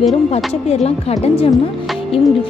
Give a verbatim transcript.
வெறும் பச்சை பயிரெலாம் கடைஞ்சோம்னா இவங்களுக்கு